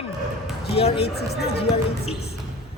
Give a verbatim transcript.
G R eighty-six na, G R eighty-six.